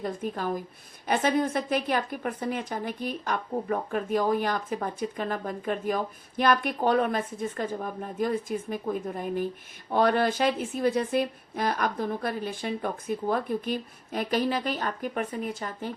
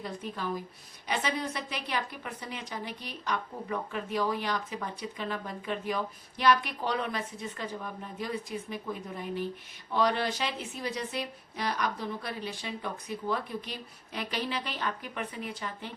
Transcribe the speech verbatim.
गलती कहाँ हुई। ऐसा भी हो सकता है कि आपके पर्सन ने अचानक ही आपको ब्लॉक कर दिया हो या आपसे बातचीत करना बंद कर दिया हो या आपके कॉल और मैसेजेस का जवाब ना दिया हो। इस चीज़ में कोई दो राय नहीं, और शायद इसी वजह से आप दोनों का रिलेशन टॉक्सिक हुआ, क्योंकि कहीं ना कहीं आपके पर्सन ये चाहते हैं